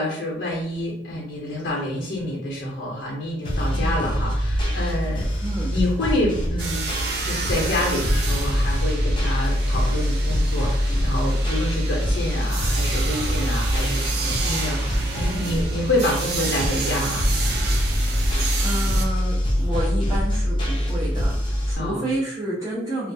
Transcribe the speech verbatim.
要是万一，哎，你的领导联系你的时候哈，你已经到家了哈，呃，嗯。你会嗯，就是在家里的时候还会跟他讨论工作，然后无论是短信啊，还是微信啊，还是email，你你会把工作带回家吗？嗯，我一般是不会的，除非是真正